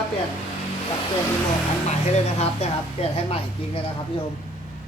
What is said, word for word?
เปลี่ยนจากเปลี่ยนรีโมทอันใหม่ให้เลยนะครับนะครับเปลี่ยนให้ใหม่จริงเลยนะครับพี่ชม